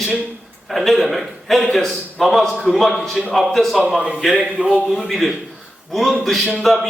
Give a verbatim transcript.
için yani ne demek? Herkes namaz kılmak için abdest almanın gerekli olduğunu bilir. Bunun dışında bir